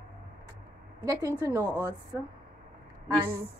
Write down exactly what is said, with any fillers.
getting to know us. Yes. And